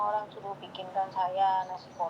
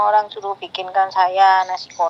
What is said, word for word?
Orang suruh bikinkan saya nasi kotak.